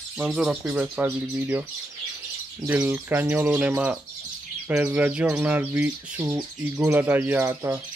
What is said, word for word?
non sono qui per farvi il video del cagnolone, ma per aggiornarvi sui gola tagliata.